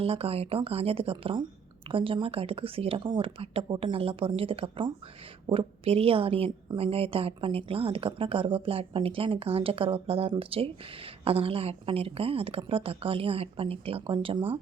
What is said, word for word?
நல்லா காயட்டும். காஞ்சதுக்கப்புறம் கொஞ்சமாக கடுகு, சீரகம், ஒரு பட்டை போட்டு நல்லா பொரிஞ்சதுக்கப்புறம் ஒரு பெரிய ஆனியன் வெங்காயத்தை ஆட் பண்ணிக்கலாம். அதுக்கப்புறம் கருவேப்பிலை ஆட் பண்ணிக்கலாம். எனக்கு காஞ்ச கருவேப்பிலை தான் இருந்துச்சு, அதனால் ஆட் பண்ணியிருக்கேன். அதுக்கப்புறம் தக்காளியும் ஆட் பண்ணிக்கலாம். கொஞ்சமாக